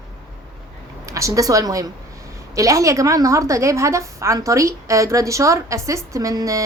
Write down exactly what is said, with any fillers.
عشان ده سؤال مهم. الاهلي يا جماعه النهارده جايب هدف عن طريق جراديشار اسيست من